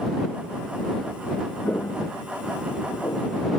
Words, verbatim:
(no speech)